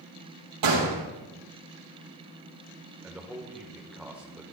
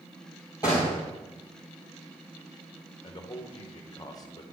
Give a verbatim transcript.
And the whole evening cost but